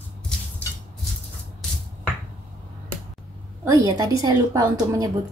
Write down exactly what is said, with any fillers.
Oh iya, tadi saya lupa untuk menyebut